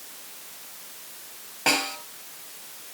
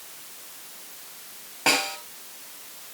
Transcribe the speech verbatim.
(no speech)